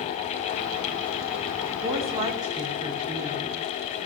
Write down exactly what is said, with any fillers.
Boys like to be